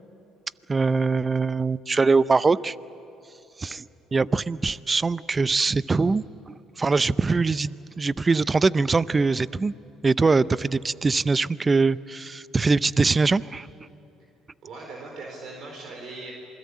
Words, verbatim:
Euh, Je suis allé au Maroc. Et après, il me semble que c'est tout. Enfin là, j'ai plus les, id- j'ai plus les autres en tête, mais il me semble que c'est tout. Et toi, t'as fait des petites destinations que... T'as fait des petites destinations? Ouais, ben moi personnellement, je suis allé